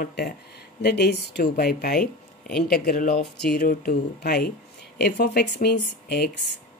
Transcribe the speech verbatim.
that is two by pi. Integral of zero to pi. F of x means x